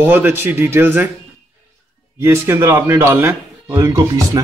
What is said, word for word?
बहुत अच्छी डिटेल्स हैं। ये इसके अंदर आपने डालना है और इनको पीसना है।